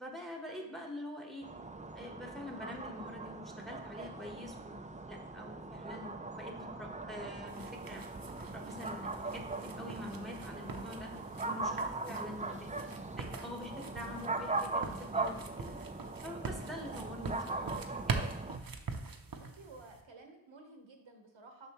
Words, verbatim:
فبقى بقيت بقى اللي هو إيه، آآ ب فعلًا بانمّي المهارة دي واشتغلت عليها كويس و لأ، وفعلًا بقيت أقرأ آآ على فكرة أقرأ مثلًا حاجات كتير أوي معلومات عن الموضوع ده، وشُفت فعلًا إنه بيحتاج آه بيحتاج دعم وبيحتاج فبس ده اللي طوّرني. بُصّي، هو كلامِك ملهم جدًا بصراحة.